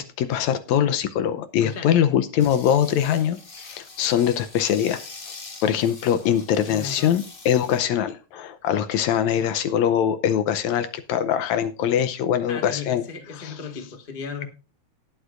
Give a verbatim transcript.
que pasar todos los psicólogos. Y después los últimos dos o tres años son de tu especialidad. Por ejemplo, intervención educacional. A los que se van a ir a psicólogo educacional, que es para trabajar en colegio o en Ah, educación. ese, ese es otro tipo. Sería